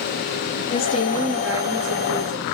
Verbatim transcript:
His stadium and gardens include